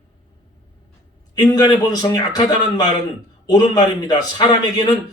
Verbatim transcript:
인간의 본성이 악하다는 말은 옳은 말입니다. 사람에게는